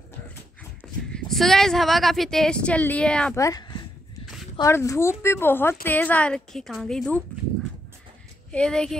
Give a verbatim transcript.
So guys हवा काफ़ी तेज़ चल रही है यहाँ पर और धूप भी बहुत तेज़ आ रखी। कहाँ गई धूप? ये देखिए